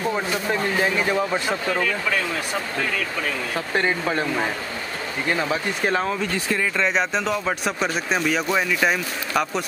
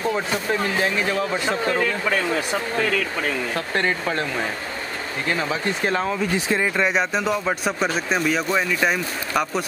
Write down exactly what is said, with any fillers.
आपको व्हाट्सएप पे मिल जाएंगे जब आप व्हाट्सएप करोगे। पड़े हुए हैं, सब पे रेट पड़े हुए हैं, सब पे रेट पड़े हुए हैं, ठीक है ना। बाकी इसके अलावा भी जिसके रेट रह जाते हैं तो आप व्हाट्सएप कर सकते हैं भैया को एनी टाइम, आपको